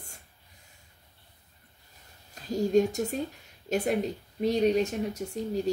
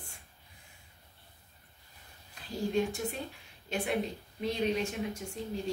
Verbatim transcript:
ఇది వచ్చేసి ఎస్ అండి, మీ రిలేషన్ వచ్చేసి మీది